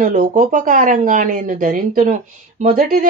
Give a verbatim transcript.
లోకోపకారంగా నేను ధరింతును. మొదటిది